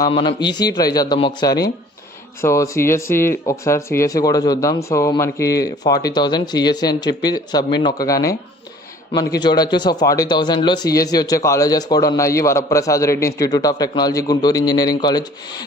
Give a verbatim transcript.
మనం EC try చేద్దాం ఒకసారి. సో సిఎస్సి ఒకసారి సిఎస్సి కూడా చూద్దాం. సో మనకి ఫార్టీ థౌజండ్ సిఎస్సి అని చెప్పి సబ్మిట్ నొక్కగానే మనకి చూడొచ్చు. సో ఫార్టీ థౌసండ్లో సిఎస్సి వచ్చే కాలేజెస్ కూడా ఉన్నాయి. Varaprasad Reddy institute of technology, Guntur engineering college,